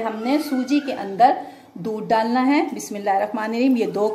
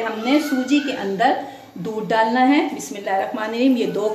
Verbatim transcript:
हमने सूजी के अंदर दूध डालना है। बिस्मिल्लाहिर्रहमानिर्रहीम। ये दो